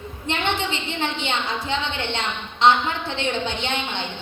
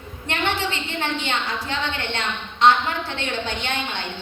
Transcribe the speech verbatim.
ഞങ്ങൾക്ക് വിദ്യ നൽകിയ അധ്യാപകരെല്ലാം ആത്മാർത്ഥതയുടെ പര്യായങ്ങളായിരുന്നു.